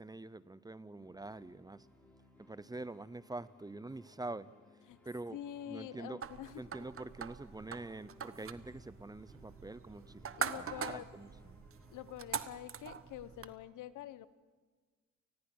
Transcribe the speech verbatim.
en ellos de pronto de murmurar y demás. Me parece de lo más nefasto y uno ni sabe, pero no Sí, entiendo, no entiendo por qué uno se pone en, porque hay gente que se pone en ese papel como si y lo peor, fuera, como si... lo peor es, ¿sabe qué? Que usted lo ven llegar y lo